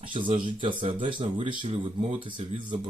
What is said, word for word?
що за життя сердечно вирішили відмовитися від заборони.